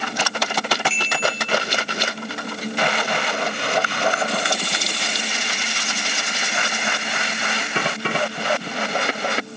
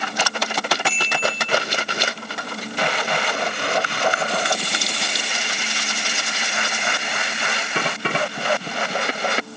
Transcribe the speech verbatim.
(no speech)